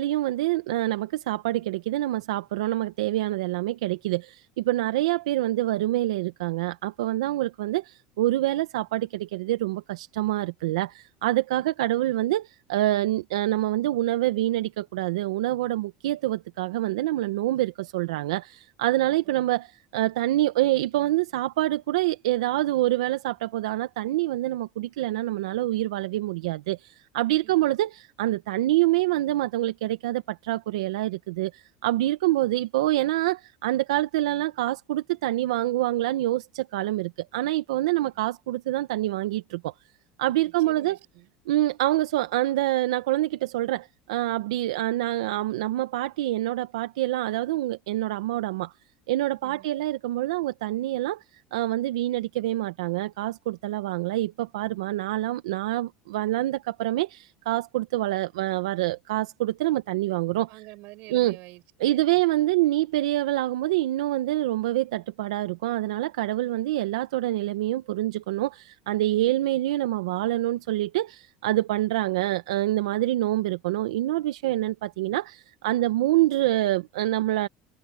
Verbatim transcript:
யும் வந்து அ நமக்கு சாப்பாடு கிடைக்குது. நம்ம சாப்பிடுறோம். நமக்கு தேவையானது எல்லாமே கிடைக்குது. இப்ப நெறையா பேர் வந்து வறுமையில இருக்காங்க. அப்ப வந்து அவங்களுக்கு வந்து ஒரு வேள சாப்பாடு கிடைக்கிறதே ரொம்ப கஷ்டமா இருக்குல்ல. அதுக்காக கடவுள் வந்து அ அ நம்ம வந்து உணவ வீணடிக்க கூடாது. உணவோட முக்கியத்துவத்துக்காக வந்து நம்மள நோன்பு இருக்க சொல்றாங்க. அதனால இப்ப நம்ம அ தண்ணி எ இப்ப வந்து சாப்பாடு கூட ஏதாவது ஒரு வேள சாப்பிட்டா போதும். ஆனா தண்ணி வந்து நம்ம குடிக்கலன்னா நம்மனால உயிர் வாழவே முடியாது. அப்படி இருக்கும் பொழுது அந்த தண்ணியுமே வந்து மத்தவங்களுக்கு கிடைக்காத பற்றாக்குறையெல்லாம் இருக்குது. அப்படி இருக்கும்போது இப்போ ஏன்னா அந்த காலத்துலலாம் காசு குடுத்து தண்ணி வாங்குவாங்களான்னு யோசிச்ச காலம் இருக்கு. ஆனா இப்ப வந்து நம்ம காசு குடுத்து தான் தண்ணி வாங்கிட்டு இருக்கோம். அப்படி இருக்கும் பொழுது, நிச்சயமா. ம் அவங்க சொ அந்த நான் குழந்தைகிட்ட சொல்றேன். அ அப்படி அ நான் அம் நம்ம பாட்டி என்னோட பாட்டியெல்லாம் அதாவது உங்க என்னோட அம்மாவோட அம்மா. என்னோட ம்ஹ்ம். பாட்டியெல்லாம் இருக்கும்பொழுது அவங்க தண்ணியெல்லாம் அ வந்து வீணடிக்கவே மாட்டாங்க. காசு குடுத்தெல்லாம் வாங்கல. இப்ப பாரும்மா நான்லாம் நான் வளர்ந்தக்கப்புறமே காசு குடுத்து வள வ வர காசு குடுத்து நம்ம தண்ணி வாங்குறோம். வாங்குற மாதிரி ம். நிலைமை ஆயிருச்சு. இதுவே ம். வந்து நீ பெரியவள் ஆகும்போது இன்னும் வந்து ரொம்பவே தட்டுப்பாடா இருக்கும். அதனால கடவுள் வந்து எல்லாத்தோட நிலைமையும் புரிஞ்சுக்கணும். அந்த ஏழ்மையிலயும் நம்ம வாழணும்னு சொல்லிட்டு அது பண்றாங்க. அ இந்த மாதிரி நோன்பு இருக்கணும். இன்னொரு விஷயம் என்னன்னு பார்த்தீங்கன்னா, அந்த மூன்று நம்மள